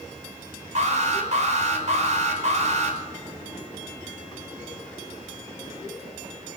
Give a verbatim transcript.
(no speech)